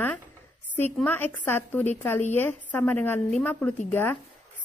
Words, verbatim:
Sigma X satu dikali Y sama dengan lima puluh tiga.